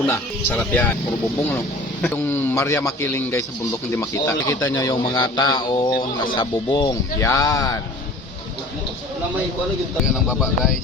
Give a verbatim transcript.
Una, sarap yan. Puro bubong, no? Yung Maria Makiling, guys, sa bundok hindi makita. Nakita nyo yung mga tao nasa bubong. Yan. Yan ang baba, guys.